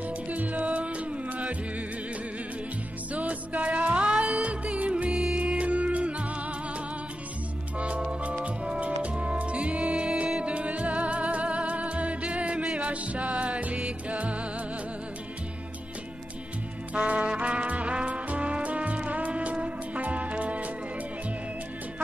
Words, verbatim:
Glömmer du, så ska jag alltid minnas. Ty du lärde mig vad kärlek är.